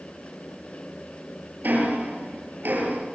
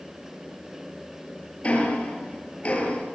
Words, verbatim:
(no speech)